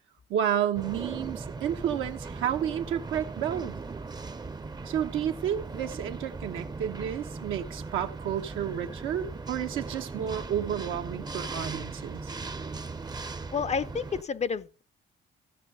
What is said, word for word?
while memes influence how we interpret both. So, do you think this interconnectedness makes pop culture richer, or is it just more overwhelming for audiences? Well, I think it's a bit of